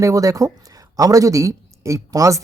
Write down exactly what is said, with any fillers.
নেব। দেখো আমরা যদি এই পাঁচ